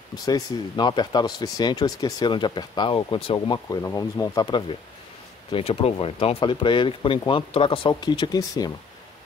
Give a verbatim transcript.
Não sei se não apertaram o suficiente ou esqueceram de apertar ou aconteceu alguma coisa. Nós vamos desmontar para ver. O cliente aprovou. Então eu falei para ele que por enquanto troca só o kit aqui em cima.